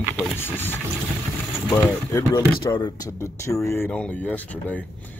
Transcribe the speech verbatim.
places, but it really started to deteriorate only yesterday.